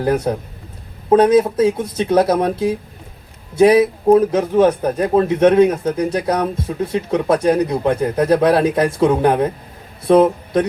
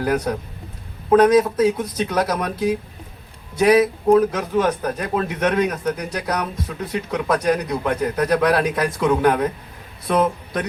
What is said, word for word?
कल्याण sir पूण आमी फक्त एकूच चिंतला कामान की जे कोण गरजू आसता जे कोण डिजर्विंग आसता तेंचें काम सुटुसीट करपाचें आनी दिवपाचें ताच्या भायर आनी कांयच करूंक ना हांवें सो तरी